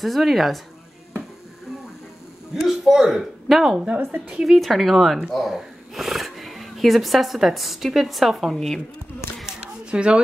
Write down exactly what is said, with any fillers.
This is what he does. You just farted. No, that was the T V turning on. Oh. He's obsessed with that stupid cell phone game. So he's always